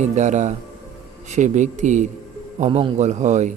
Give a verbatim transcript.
দ্বারা সে ব্যক্তির অমঙ্গল হয়।